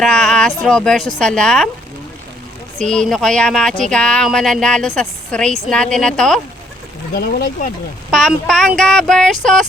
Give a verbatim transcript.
Para Astro versus Salam. Sino kaya mga chika ang mananalo sa race natin na to? Pampanga versus